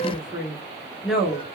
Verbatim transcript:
Free. No.